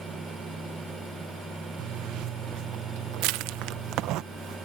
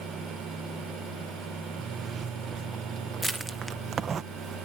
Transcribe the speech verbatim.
(no speech)